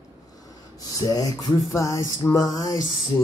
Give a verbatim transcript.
sacrificed my sin.